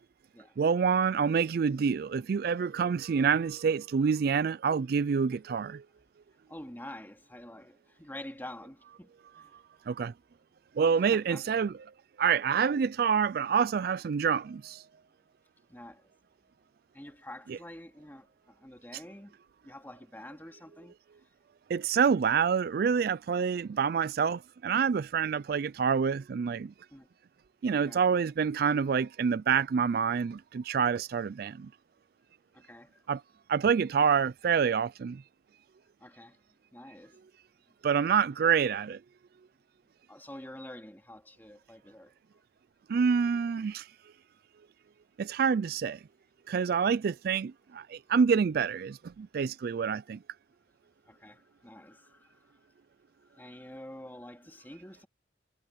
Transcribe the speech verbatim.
Well, Juan, I'll make you a deal. If you ever come to the United States, Louisiana, I'll give you a guitar. Oh, nice. I like it. Write it down. Okay. Well, maybe instead of... All right, I have a guitar, but I also have some drums. Nice. And you practice, yeah. like, you know, on the day? You have, like, a band or something? It's so loud. Really, I play by myself. And I have a friend I play guitar with. And, like, you know, it's always been kind of, like, in the back of my mind to try to start a band. Okay. I, I play guitar fairly often. Okay. Nice. But I'm not great at it. So you're learning how to play guitar? Mm, it's hard to say. Because I like to think... I, I'm getting better is basically what I think. Okay, nice. And you like to sing or something?